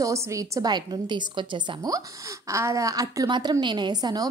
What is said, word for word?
So sweets బయట నుండి తీసుకొచ్చేసాము. అట్లు మాత్రం నేను వేసాను.